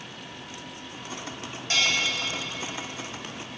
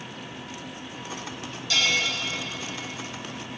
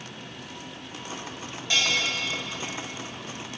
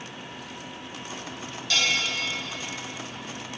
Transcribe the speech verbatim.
(no speech)